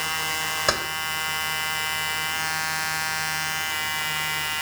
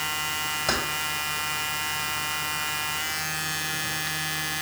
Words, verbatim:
(no speech)